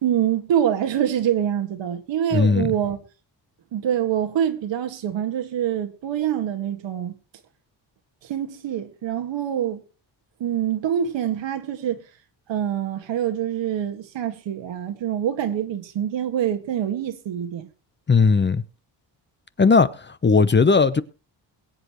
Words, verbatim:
嗯，对我来说是这个样子的，因为嗯我，对，我会比较喜欢就是多样的那种天气，然后，嗯，冬天它就是，嗯、还有就是下雪啊这种，我感觉比晴天会更有意思一点。嗯，哎，那我觉得就